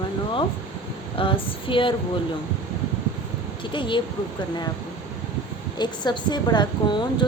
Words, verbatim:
One of sphere volume. ठीक है, ये प्रूव करना है आपको। एक सबसे बड़ा कोन जो